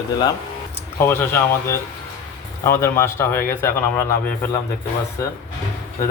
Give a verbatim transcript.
দিলাম। অবশেষে আমাদের আমাদের মাছটা হয়ে গেছে, এখন আমরা নামিয়ে ফেললাম, দেখতে পাচ্ছেন।